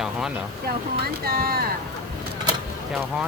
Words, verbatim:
แจ่วฮ้อนเหรอแจ่วฮ้อนจ้าแจ่วฮ้อน